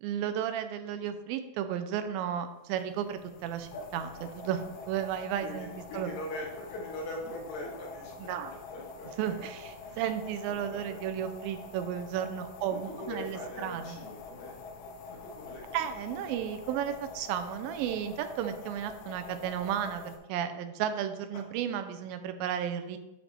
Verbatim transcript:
L'odore dell'olio fritto quel giorno, ceh ricopre tutta la città, ceh tu do dove vai vai Quindi senti solo quindi non è quindi non è un problema dici. No, tu senti solo odore di olio fritto quel giorno Ma tu ovunque come le nelle fai? strade. Cucini? Come? Ma tu come le Eh, cucini? noi come le facciamo? Noi intanto mettiamo in atto una catena umana perché, ehm, già dal giorno prima bisogna preparare il ri